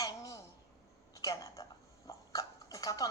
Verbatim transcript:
amis du Canada. Bon, quand, quand on